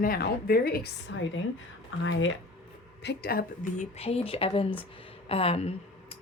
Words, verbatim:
Now, very exciting, I picked up the Paige Evans um,